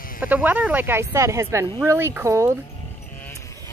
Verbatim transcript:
But the weather, like I said, has been really cold.